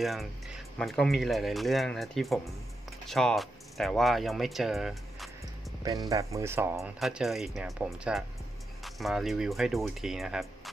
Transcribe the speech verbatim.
เรื่องมันก็มีหลายๆเรื่องนะที่ผมชอบแต่ว่ายังไม่เจอเป็นแบบมือสองถ้าเจออีกเนี่ยผมจะมารีวิวให้ดูอีกทีนะครับ